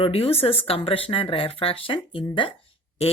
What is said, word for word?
produces compression and rarefaction in the